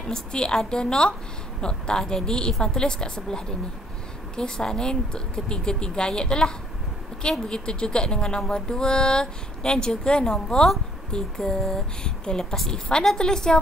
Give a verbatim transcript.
mesti ada no, noktah. Jadi Irfan tulis kat sebelah dia ni. Okey, sana untuk ketiga-tiga ayat tu lah. Okey, begitu juga dengan nombor dua dan juga nombor tiga. Okay, lepas Irfan dah tulis jawapan